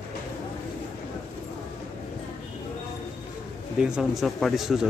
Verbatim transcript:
Din sa sa party suit.